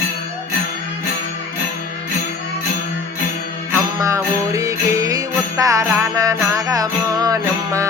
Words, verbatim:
అమ్మ ఊరికి ఉత్తరాన నాగమోనమ్మ